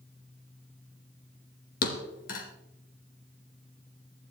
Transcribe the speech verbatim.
(no speech)